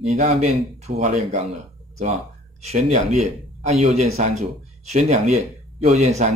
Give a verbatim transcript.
你当然变突发炼钢了，是吧？选两列，按右键删除，选两列，右键删除。